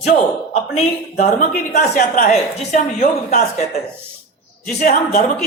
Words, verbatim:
जो अपनी धर्म की विकास यात्रा है, जिसे हम योग विकास कहते हैं, जिसे हम धर्म की